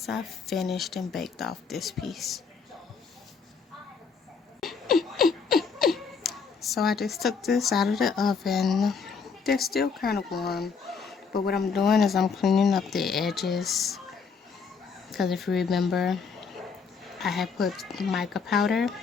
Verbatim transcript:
I finished and baked off this piece. So I just took this out of the oven. They're still kind of warm, but what I'm doing is I'm cleaning up the edges, because if you remember, I had put mica powder